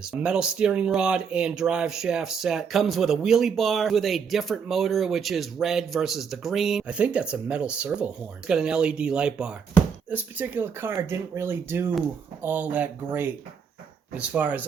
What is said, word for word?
Metal steering rod and drive shaft set. Comes with a wheelie bar with a different motor, which is red versus the green. I think that's a metal servo horn. It's got an L E D light bar. This particular car didn't really do all that great as far as